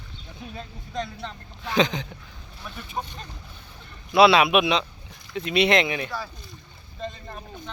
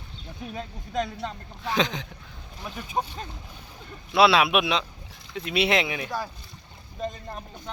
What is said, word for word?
นอนน้ำดนเนาะก็สิมีแห้งไงนี่